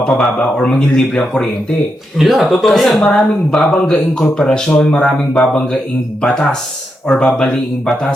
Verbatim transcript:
mapababa or maging libre ang kuryente. Yeah, totoo yan. Kasi maraming babanggaing korporasyon, maraming babanggaing batas or babaliing batas